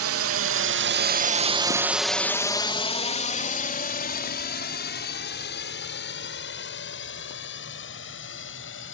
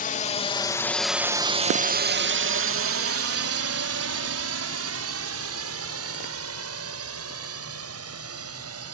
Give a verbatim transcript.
(no speech)